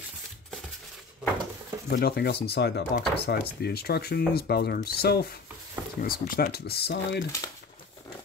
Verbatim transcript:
but nothing else inside that box besides the instructions, Bowser himself. So I'm going to scooch that to the side.